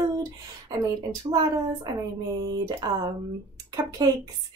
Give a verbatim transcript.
food. I made enchiladas and I made um, cupcakes